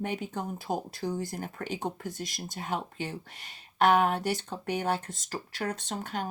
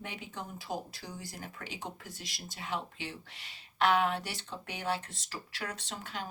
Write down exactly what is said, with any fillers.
maybe go and talk to who's in a pretty good position to help you. Uh, this could be like a structure of some kind,